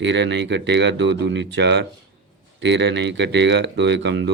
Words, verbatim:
तेरह नहीं कटेगा, दो दूनी चार, तेरह नहीं कटेगा, दो एकम दो,